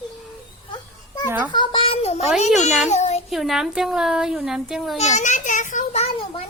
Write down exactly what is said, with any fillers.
น่าจะเข้าบ้านหนูมาแน่ๆเลยหิวน้ำจังเลยหิวน้ำจังเลยแล้วน่าจะเข้าบ้านหนูมา